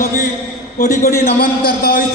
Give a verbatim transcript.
कोटि कोटि नमन करता हूँ।